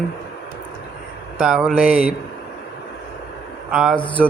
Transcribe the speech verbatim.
তাহলে আজ